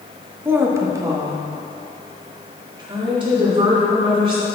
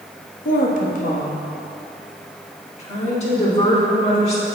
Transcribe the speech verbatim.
Poor Papa, trying to divert whoever's